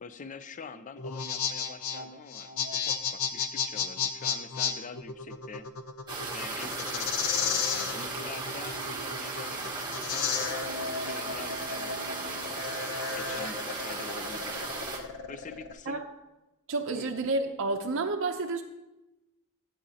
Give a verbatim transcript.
Mesela şu andan alım yapmaya başlardım ama ufak ufak düştükçe alırdım. Şu an mesela biraz yüksekte. E, en çok yani bunu kırarsa geçen olduğu gibi. Dolayısıyla bir kısım Çok özür dilerim. Altından mı bahsediyorsun?